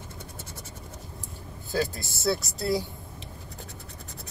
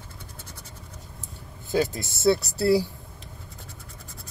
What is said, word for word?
fifty sixty.